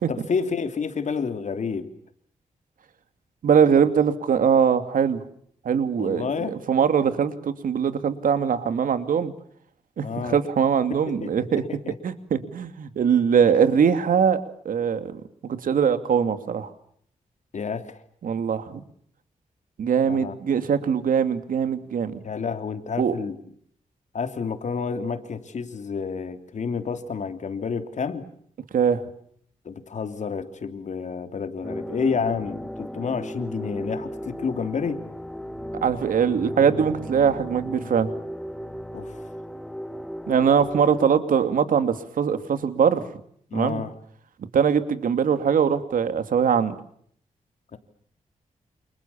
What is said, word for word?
طب في في في في بلد الغريب. بلد غريب ده اللي في ق- اه حلو. حلو. والله. في مرة دخلت، أقسم بالله دخلت أعمل حمام عندهم. دخلت اه. حمام عندهم. ال- الريحة، آه، ما كنتش قادر أقاومها بصراحة. يا اخي. والله جامد، اه. ج- شكله جامد جامد جامد. يا لهوي، انت عارف ال... و- عارف المكرونه ماك أند تشيز آه، كريمي باستا مع الجمبري بكام؟ اوكي. انت بتهزر يا تشيب يا بلد الغريب، ايه يا عم تلتمية وعشرين جنيه ليه حاطط لي كيلو جمبري؟ على فكرة الحاجات دي ممكن تلاقيها حجمها كبير فعلا. اوف. يعني انا في مره طلبت مطعم بس في راس في راس البر. تمام. اه. كنت انا جبت الجمبري والحاجه ورحت اسويها عنده.